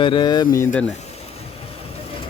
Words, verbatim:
ഒരു മീൻ തന്നെ.